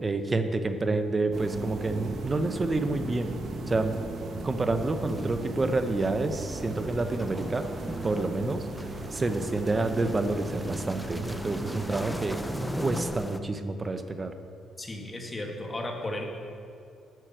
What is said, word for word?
eh, gente que emprende, pues como que no les suele ir muy bien. O sea, comparándolo con otro tipo de realidades, siento que en Latinoamérica, por lo menos, se les tiende a desvalorizar bastante. Entonces es un trabajo que cuesta muchísimo para despegar. Sí, es cierto. Ahora, por el,